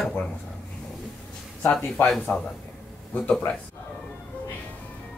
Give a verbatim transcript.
これもさ、サーティファイブサウザンドでグッドプライス。